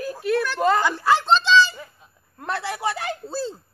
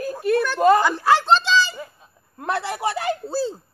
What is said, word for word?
Qui bon? À côté? Madame à côté? Oui.